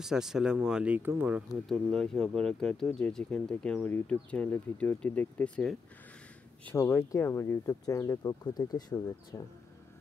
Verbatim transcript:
আসসালামু আলাইকুম ওয়া রাহমাতুল্লাহি ওয়া বারাকাতুহু। যে যেখান থেকে আমার ইউটিউব চ্যানেলে ভিডিওটি দেখতেছে সবাইকে আমার ইউটিউব চ্যানেলের পক্ষ থেকে শুভেচ্ছা।